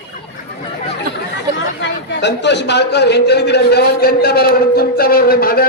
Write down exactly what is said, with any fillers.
संतोष माळकर यांच्या निधीला जेवण त्यांच्या बरोबर तुमच्या बरोबर माझ्या